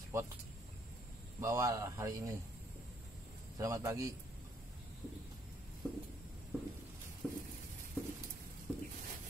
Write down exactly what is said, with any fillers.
spot bawal hari ini. Selamat pagi.